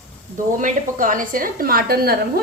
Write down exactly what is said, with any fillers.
दो मिनट पकाने से ना टमाटर नरम हो